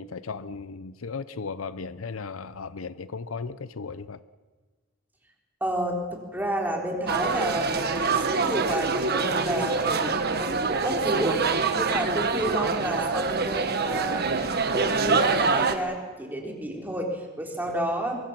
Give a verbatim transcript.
Phải chọn giữa chùa và biển hay là ở biển thì cũng có những cái chùa như vậy? Ờ, thực ra là bên Thái là chùa và là rất phù hợp, nhưng mà tôi khuyên ông là chỉ để đi biển thôi, rồi sau đó